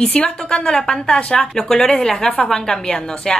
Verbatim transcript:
Y si vas tocando la pantalla, los colores de las gafas van cambiando. O sea,